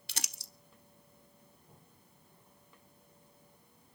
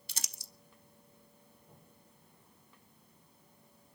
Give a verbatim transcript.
(no speech)